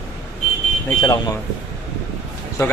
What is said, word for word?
नहीं चलाऊँगा मैं।